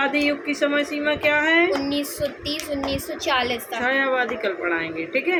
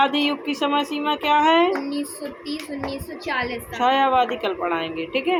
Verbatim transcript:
आदि युग की समय सीमा क्या है? उन्नीस सौ तीस उन्नीस सौ चालीस तक। छायावादी कल पढ़ाएंगे, ठीक है।